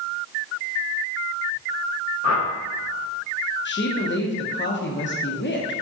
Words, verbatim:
She believed the coffee must be rich.